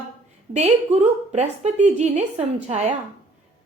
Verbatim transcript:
देवगुरु बृहस्पति जी ने समझाया,